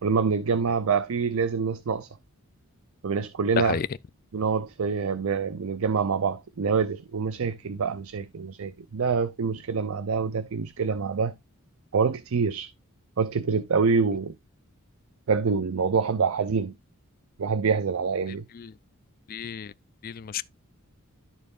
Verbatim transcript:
ولما بنتجمع بقى في لازم ناس ناقصة، ما بقيناش ده كلنا حقيقي. بنقعد في ب- بنتجمع مع بعض، نوادر ومشاكل بقى، مشاكل مشاكل، ده في مشكلة مع ده وده في مشكلة مع ده، حوارات كتير، حوارات كتير قوي، وبجد الموضوع بقى حزين، الواحد بيحزن على الأيام دي. دي دي دي المشكلة.